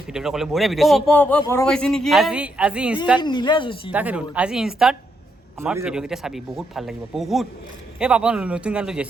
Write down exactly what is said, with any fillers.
ভিডিওটা কলে বড় ভিডিও ও ও বড় পাইছি নেকি আজি আজি ইনস্টা নিলে জুছি তাকে আজি ইনস্টাত আমার ভিডিও কিটা চাবি বহুত ভাল লাগিব বহুত এ পাপন নতুন গানটো জেছি